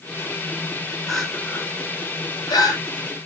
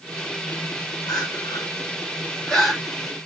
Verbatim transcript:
(no speech)